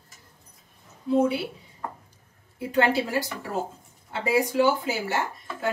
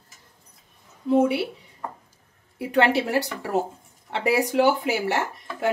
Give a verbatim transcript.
மூடி twenty minutes விட்டுருவோம். அப்படியே ஸ்லோ ஃப்ளேமில்